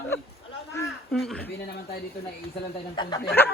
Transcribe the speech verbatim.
Sabi na naman tayo dito na iisa lang tayo ng content.